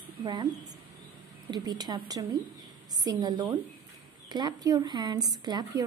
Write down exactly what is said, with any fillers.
ramp. Repeat after me. Sing alone. Clap your hands, clap your